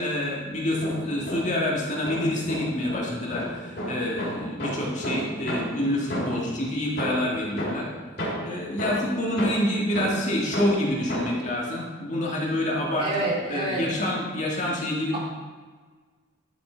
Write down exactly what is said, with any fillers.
Ee, biliyorsunuz Suudi Arabistan'a Middles'e gitmeye başladılar. Ee, Birçok şey e, ünlü futbolcu çünkü iyi paralar veriyorlar. Ee, yani futbolun rengi biraz şey, şov gibi düşünmek lazım. Bunu hani böyle abartıp evet, evet. yaşam yaşam şey gibi